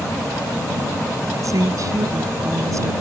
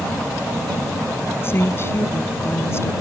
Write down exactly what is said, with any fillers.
Thank you and bye.